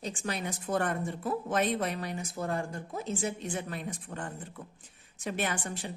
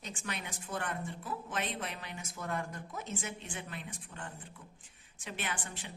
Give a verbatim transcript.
x minus four ஆ இருந்திருக்கும், y y minus four ஆ இருந்திருக்கும், z z minus four ஆ இருந்திருக்கும். So இப்படி assumption